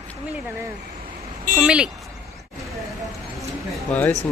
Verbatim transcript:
குமிழி தானே? குமிழி. வாய்ஸ்